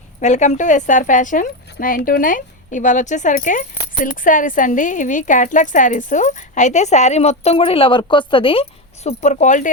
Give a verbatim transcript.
Welcome to SR fashion nine two nine. ఇవాళ వచ్చేసరికి silk saris అండి. ఇవి క్యాట్లాగ్ శారీస్. అయితే శారీ మొత్తం కూడా ఇలా వర్క్ వస్తుంది. Super quality